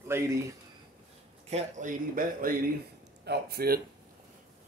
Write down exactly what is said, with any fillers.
lady, cat lady, bat lady outfit.